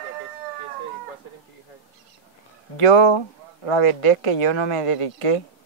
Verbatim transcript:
Yo, la verdad es que yo no me dediqué